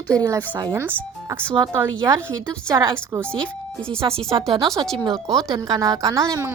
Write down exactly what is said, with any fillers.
dari Life Science, aksolotl liar hidup secara eksklusif di sisa-sisa danau Xochimilco dan kanal-kanal yang